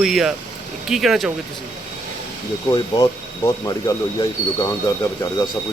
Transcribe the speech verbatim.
ਹੋਈ ਆ ਕੀ ਕਹਿਣਾ ਚਾਹੋਗੇ ਤੁਸੀਂ? ਦੇਖੋ ਇਹ ਬਹੁਤ ਬਹੁਤ ਮਾੜੀ ਗੱਲ ਹੋਈ ਹੈ। ਇੱਕ ਦੁਕਾਨਦਾਰ ਦਾ ਵਿਚਾਰੇ ਦਾ ਸਭ